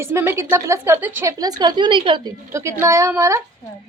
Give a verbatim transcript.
इसमें मैं कितना प्लस करती हूँ? छः प्लस करती हूँ नहीं करती? तो कितना आया हमारा